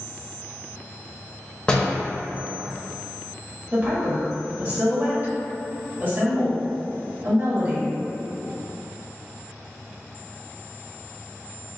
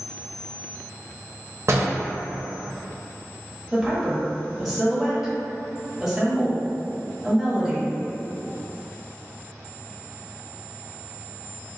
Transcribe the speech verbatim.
The piper, a silhouette, a symbol, a melody.